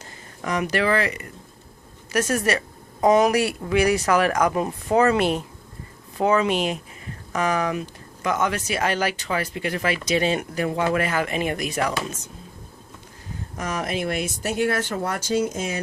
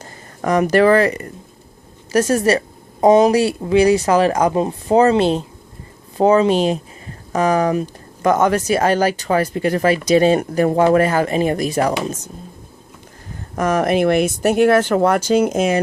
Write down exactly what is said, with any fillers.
Um, there were, this is the only really solid album for me, for me. Um, but obviously I like Twice, because if I didn't, then why would I have any of these albums? Uh, anyways, thank you guys for watching, and